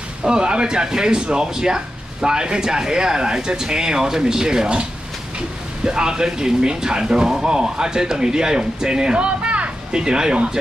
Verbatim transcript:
好，啊要食天使龙虾，来要食虾啊来，这青哦，这咪色的哦，这阿根廷名产的哦吼，啊这等于你要用煎的啊，一定要用煎。